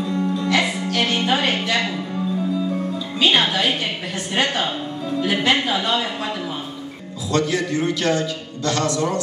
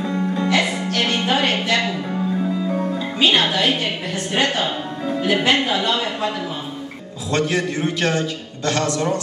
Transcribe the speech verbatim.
Es elitare debu. Mina da ایک به حسرتا لبندا لاوی خود ما. خودی دیرو که به هزاران